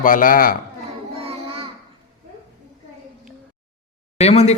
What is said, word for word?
బల ఏమంది